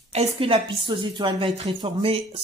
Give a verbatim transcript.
Est-ce que la piste aux étoiles va être réformée?